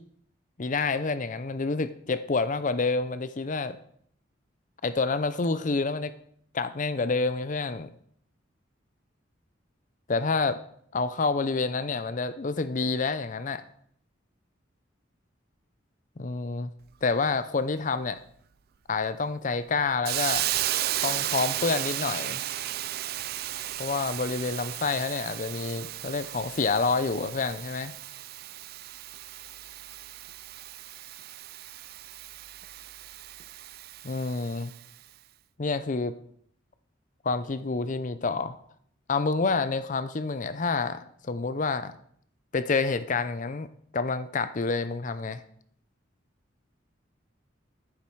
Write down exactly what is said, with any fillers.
มีได้เพื่อนอย่างนั้นมันจะรู้สึกเจ็บปวดมากกว่าเดิมมันจะคิดว่าไอ้ตัวนั้นมันสู้คืนแล้วมันจะกัดแน่นกว่าเดิมไงเพื่อนแต่ถ้าเอาเข้าบริเวณนั้นเนี่ยมันจะรู้สึกดีแล้วอย่างนั้นน่ะอืมแต่ว่าคนที่ทำเนี่ยอาจจะต้องใจกล้าแล้วก็ต้องพร้อมเปื้อนนิดหน่อยเพราะว่าบริเวณลำไส้เขาเนี่ยอาจจะมีเขาเรียกของเสียรออยู่เพื่อนใช่ไหมอืมเนี่ยคือความคิดกูที่มีต่อเอามึงว่าในความคิดมึงเนี่ยถ้าสมมุติว่าไปเจอเหตุการณ์อย่างนั้นกำลังกัดอยู่เลยมึงทำไง